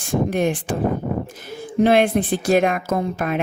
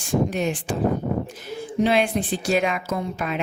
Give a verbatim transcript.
de esto. No es ni siquiera comparar